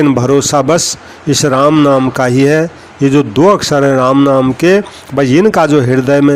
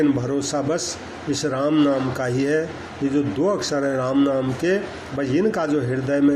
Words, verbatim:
भरोसा बस इस राम नाम का ही है। ये जो दो अक्षर हैं राम नाम के, बस इनका जो हृदय में